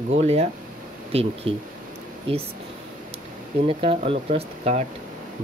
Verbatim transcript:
गोल या पिन की। इस इनका अनुप्रस्थ काट